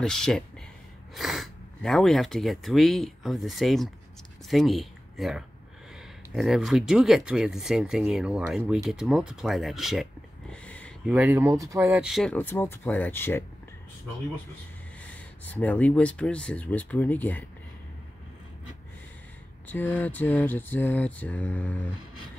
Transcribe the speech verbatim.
The shit. Now we have to get three of the same thingy there. And then if we do get three of the same thingy in a line, we get to multiply that shit. You ready to multiply that shit? Let's multiply that shit. Smelly whispers. Smelly whispers is whispering again. Da, da, da, da, da.